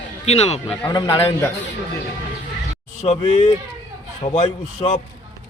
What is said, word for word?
কি নাম আপনার? আমার নাম নারায়ণ দাস। উৎসবে সবাই উৎসব